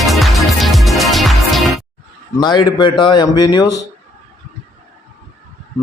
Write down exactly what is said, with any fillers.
Naidupeta MB news.